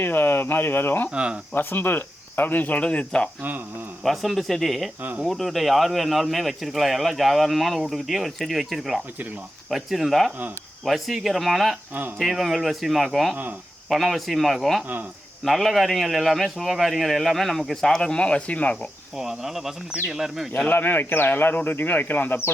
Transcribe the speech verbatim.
மாதிரி வரும். வசம்பு அப்படின்னு சொல்கிறது இதுதான். வசம்பு செடி வீட்டுக்கிட்ட யார் வேணாலுமே வச்சிருக்கலாம். எல்லாம் சாதாரணமான வீட்டுக்கிட்டே ஒரு செடி வச்சிருக்கலாம் வச்சிருக்கலாம் வச்சிருந்தா வசீகரமான தெய்வங்கள் வசியமாகும், பண வசியமாகும், நல்ல காரியங்கள் எல்லாமே சுப காரியங்கள் எல்லாமே நமக்கு சாதகமாக வசியமாகும். ஓ, அதனால் வசம்பு செடி எல்லாருமே எல்லாமே வைக்கலாம். எல்லார் வீட்டுக்கிட்டையுமே வைக்கலாம். தப்பு